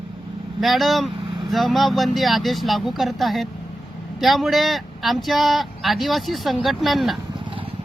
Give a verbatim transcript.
madam जमावबंदी आदेश लागू करत आहेत, त्यामुळे आमच्या आदिवासी संघटनांना